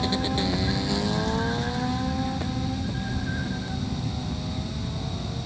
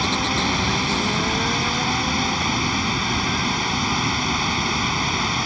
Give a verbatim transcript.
(no speech)